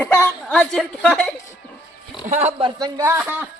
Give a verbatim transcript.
આ છે કે ભાઈ આ બરસંગા